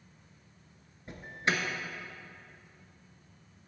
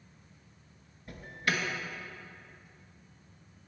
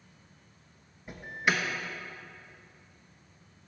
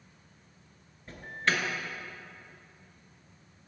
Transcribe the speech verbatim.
(no speech)